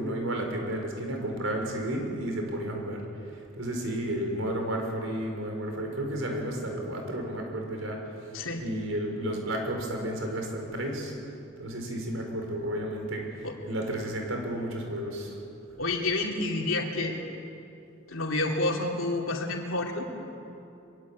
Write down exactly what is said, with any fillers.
Uno iba a la tienda de la esquina, compraba el C D y se ponía a jugar. Entonces sí, el Modern Warfare y Modern Warfare creo que salió hasta el cuatro, no me acuerdo ya. Sí. Y el, los Black Ops también salió hasta el tres. Entonces sí, sí me acuerdo, obviamente. La trescientos sesenta tuvo muchos juegos. Oye, Kevin, ¿y dirías que los videojuegos son tu pasatiempo favorito?